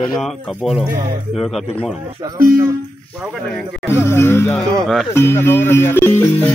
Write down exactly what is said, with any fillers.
Na kabolo, yo katik mono.